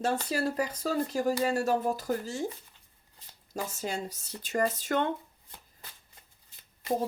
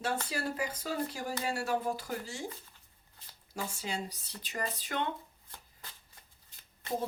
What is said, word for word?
d'anciennes personnes qui reviennent dans votre vie, d'anciennes situations. Pour